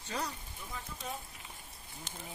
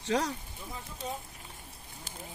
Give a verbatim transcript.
Ya. Udah masuk ya.